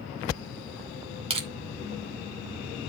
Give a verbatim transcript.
(no speech)